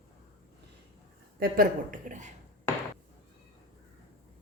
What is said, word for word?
Pepper போட்டுக்கிடுங்க.